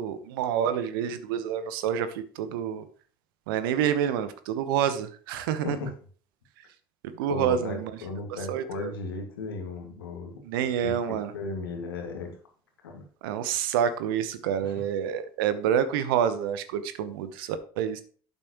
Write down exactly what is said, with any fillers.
uma hora, às vezes duas horas no sol, eu já fico todo. Não é nem vermelho, mano, eu fico todo rosa. Fico Eu rosa, né? não eu Imagina não passar pego cor oito horas. de jeito nenhum. Eu Nem é, fico sempre mano. vermelho. É, é, cara. É um saco isso, cara. É, é branco e rosa as cores que eu mudo, só isso.